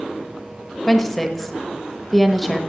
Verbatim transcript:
twenty-six. Vienna Czech.